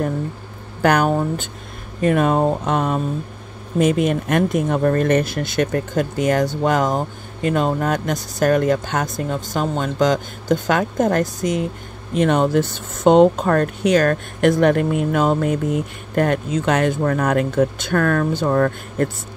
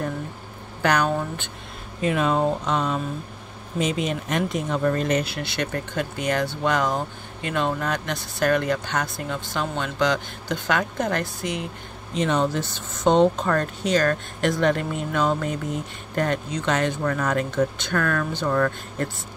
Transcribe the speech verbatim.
bound, you know, um, maybe an ending of a relationship. It could be as well, you know, not necessarily a passing of someone, but the fact that I see, you know, this faux card here is letting me know maybe that you guys were not in good terms, or it's